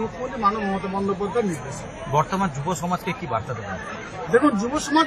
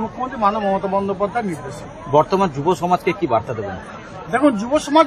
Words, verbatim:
মুখ্যমন্ত্রী মাননীয় মমতা বন্দ্যোপাধ্যায়ের নির্দেশ। বর্তমান যুব সমাজকে কি বার্তা দেবেন? দেখুন, যুব সমাজ